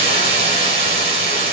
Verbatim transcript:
(no speech)